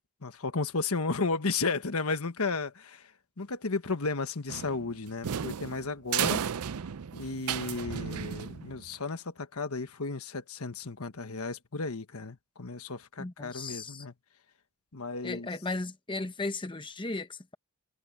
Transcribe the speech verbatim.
Nossa, falou como se fosse um, um objeto, né? Mas nunca, nunca teve problema assim de saúde, né? Foi ter mais agora. E meu, só nessa tacada aí foi uns setecentos e cinquenta reais por aí, cara. Começou a ficar caro mesmo, Nossa. né? E- é, Mas Mas ele fez cirurgia, que você fala?